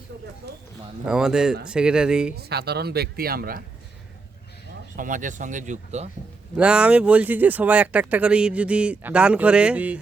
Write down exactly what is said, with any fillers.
আমাদের সেক্রেটারি সাধারণ ব্যক্তি, আমরা সমাজের সঙ্গে যুক্ত না। আমি বলছি যে সবাই একটা একটা করে ইট যদি দান করে